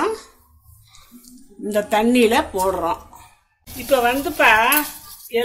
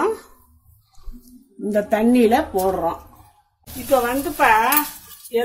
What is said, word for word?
இந்த தண்ணியில போடுறோம். இப்போ வந்துப்பா